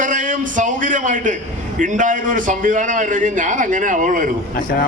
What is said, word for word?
ഇത്രയും സൗകര്യമായിട്ട് ഉണ്ടായിരുന്ന ഒരു സംവിധാനമായിരുന്നെങ്കിൽ ഞാൻ അങ്ങനെ അവളായിരുന്നു.